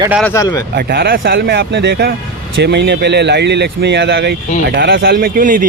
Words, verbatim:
अठारह साल में अठारह साल में आपने देखा, छह महीने पहले लाडली लक्ष्मी याद आ गई, अठारह साल में क्यों नहीं दी?